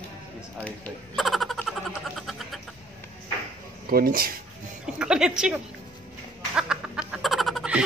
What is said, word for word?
こんにちは。こんにちは。